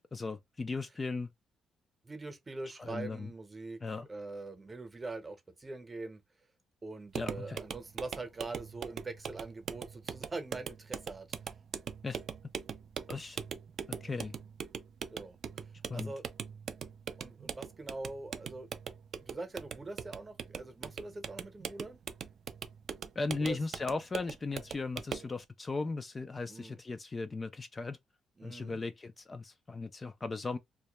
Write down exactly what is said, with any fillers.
Also, Videospielen Videospiele, schreiben Schreiben, dann. Musik, Ja. ähm, hin und wieder halt auch spazieren gehen und, Ja, äh, okay. ansonsten, was halt grade so im Wechselangebot sozusagen mein Interesse hat. Was? Okay. Ja. Also Spannend. und und was genau also, du sagst ja, du ruderst ja auch noch. Also, machst du das jetzt auch noch mit dem Rudern? Äh, ne, Oder ich ist musste ja aufhören. Ich bin jetzt wieder nach Düsseldorf gezogen. Das he heißt, ich Mhm. hätte jetzt wieder die Möglichkeit und ich Mhm. überlege jetzt anzufangen jetzt ja auch grade Som